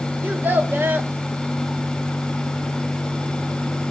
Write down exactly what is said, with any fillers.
You go, girl.